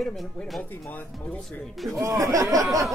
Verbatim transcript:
Wait a minute, wait a minute. Multi-month, multi-screen. Oh, yeah.